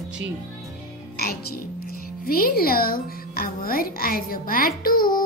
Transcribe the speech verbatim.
आजी. आजी. We love our Ajoba too.